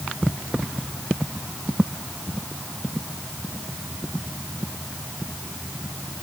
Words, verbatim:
(no speech)